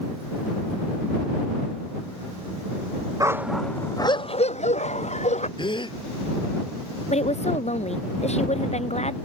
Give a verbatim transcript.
But it was so lonely that she would have been glad